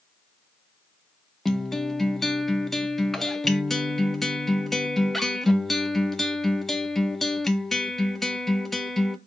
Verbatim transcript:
(no speech)